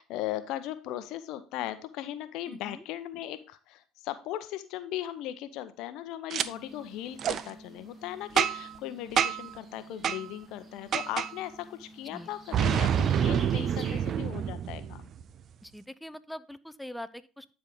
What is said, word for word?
का जो प्रोसेस होता है, तो कहीं न कहीं हुँ, हुँ। बैकएंड में एक सपोर्ट सिस्टम भी हम लेके चलते हैं ना, जो हमारी बॉडी को हील करता चले। होता है ना कि कोई मेडिटेशन करता है, कोई ब्रीदिंग करता है, तो आपने ऐसा कुछ किया जी। था कभी? कि एक नहीं करने से भी हो जाता है काम? जी, देखिए मतलब बिल्कुल सही बात है कि कुछ